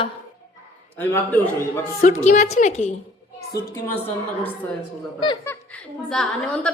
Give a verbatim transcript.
আমি মারতে বসে শুটকি মাছ নাকি শুটকি মাছ রান্না করতে যা